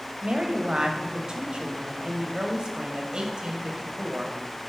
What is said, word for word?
Mary arrived with her two children in the early spring of eighteen fifty-four